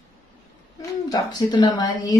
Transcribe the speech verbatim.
Hmm, tapos ito naman is